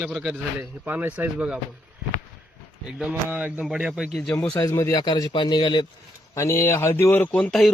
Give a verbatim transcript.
प्रकारे झाले. हे पानाची साईज बघा आपण, एकदम एकदम बढियापैकी जम्बो साईज मध्ये आकाराचे पान निघालेत. आणि हळदीवर कोणताही